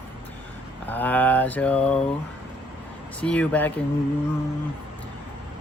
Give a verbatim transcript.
Uh, so see you back in